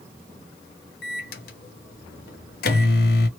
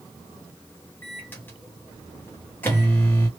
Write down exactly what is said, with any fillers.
(no speech)